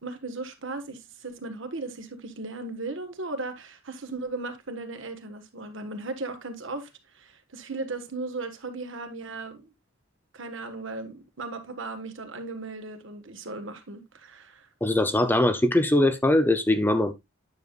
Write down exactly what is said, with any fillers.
macht mir so Spaß, ich das ist jetzt mein Hobby, dass ich's wirklich lernen will und so? Oder hast du's nur gemacht, wenn deine Eltern das wollen? Weil man hört ja auch ganz oft, dass viele das nur so als Hobby haben, ja, keine Ahnung, weil Mama, Papa haben mich dort angemeldet und ich soll machen. Also, das war damals wirklich so der Fall, deswegen Mama